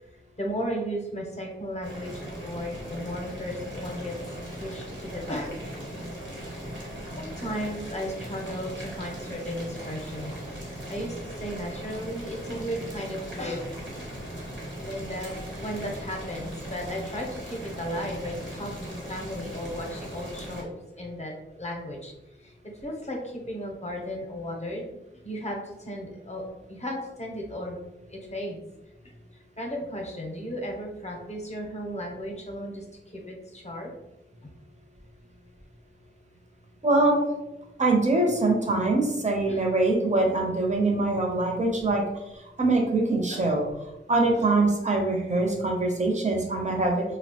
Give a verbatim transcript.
The more I use my second language at work, the more first one gets pushed to the back. Sometimes I struggle to find certain expressions. I used to say naturally, it's a weird kind of fear when that, when that happens, but I try to keep it alive by talking to family or watching old shows in that language. It feels like keeping a garden watered. You have to tend, oh, you have to tend it or it fades. Random question: do you ever practice your home language alone just to keep it sharp? Well, I do sometimes. I narrate what I'm doing in my home language like I'm in a cooking show. Other times I rehearse conversations I might have